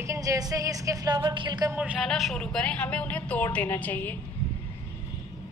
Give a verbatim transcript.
लेकिन जैसे ही इसके फ्लावर खिलकर मुरझाना शुरू करें हमें उन्हें तोड़ देना चाहिए।